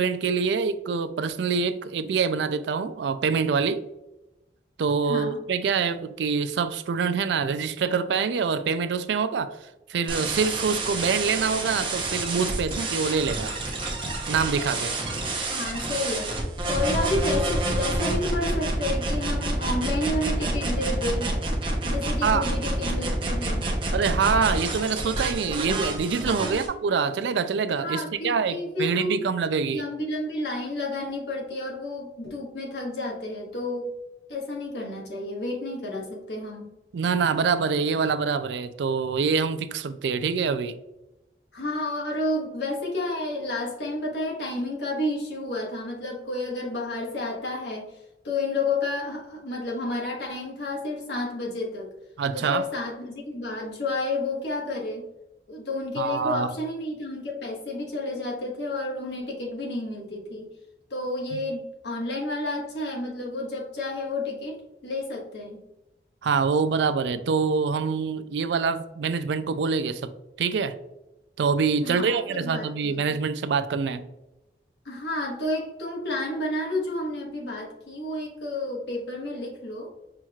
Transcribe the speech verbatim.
Payment के लिए एक पर्सनली एक एपीआई बना देता हूँ पेमेंट वाली। तो हाँ। उसमें क्या है कि सब स्टूडेंट है ना रजिस्टर कर पाएंगे और पेमेंट उसमें होगा। फिर सिर्फ उसको बैंड लेना होगा ना, तो फिर बूथ पे जाके वो ले लेगा नाम दिखा के। हाँ सही है। तो या फिर ऐसे ऐसे भी कर सकते हैं कि हम ऑनलाइन में टिकट दे दें, जैसे कि हाँ टिकट करते हैं। अरे हाँ, ये तो मैंने सोचा ही नहीं, ये डिजिटल हो गया ना पूरा। चलेगा चलेगा, हाँ इससे क्या है क्योंकि फिर भीड़ भी कम लगेगी। लंबी लंबी लाइन लगानी पड़ती है और वो धूप में थक जाते हैं, तो ऐसा नहीं करना चाहिए, वेट नहीं करा सकते हम। ना ना, बराबर है, ये वाला बराबर है, तो ये हम फिक्स रखते हैं, ठीक है अभी। हाँ और वैसे क्या है, लास्ट टाइम पता है टाइमिंग का भी इश्यू हुआ था, मतलब कोई अगर बाहर से आता है तो इन लोगों का मतलब हमारा टाइम था सिर्फ सात बजे तक। तो अच्छा। फिर सात बजे के बाद जो आए वो क्या करे, तो उनके लिए कोई ऑप्शन हाँ ही नहीं था, उनके पैसे भी चले जाते थे और उन्हें टिकट भी नहीं मिलती थी। तो ये ऑनलाइन वाला अच्छा है, मतलब वो जब चाहे वो टिकट ले सकते हैं। हाँ, वो बराबर है, तो हम ये वाला मैनेजमेंट को बोलेंगे सब, ठीक है। तो अभी चल रही हाँ हो मेरे सही साथ बात अभी है। मैनेजमेंट से बात करने। हाँ तो एक तुम प्लान बना लो, जो हमने अभी बात की वो एक पेपर में लिख लो।